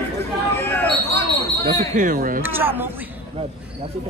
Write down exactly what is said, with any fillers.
That's a pin, Ray. Good job, Mobley. That's a